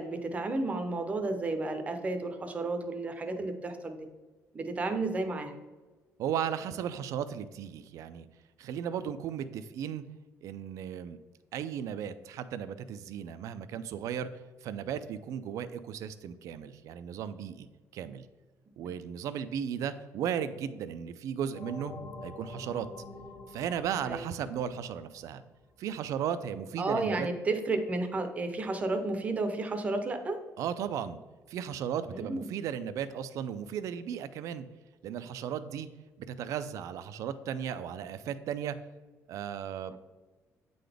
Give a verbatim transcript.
بتتعامل مع الموضوع ده إزاي بقى، الآفات والحشرات والحاجات اللي بتحصل دي، بتتعامل إزاي معاها؟ هو على حسب الحشرات اللي بتيجي، يعني خلّينا برضه نكون متّفقين إن أي نبات حتى نباتات الزينة مهما كان صغير، فالنبات بيكون جواه ecosystem كامل، يعني نظام بيئي كامل، والنظام البيئي ده وارد جدًا إن في جزء منه هيكون حشرات، فهنا بقى على أيوه. حسب نوع الحشرة نفسها، في حشرات هي مفيدة آه، يعني للنبات. بتفرق من ح يعني في حشرات مفيدة وفي حشرات لأ؟ آه طبعًا، في حشرات بتبقى إمم. مفيدة للنبات أصلًا ومفيدة للبيئة كمان، لأن الحشرات دي بتتغذى على حشرات تانية أو على آفات تانية آآ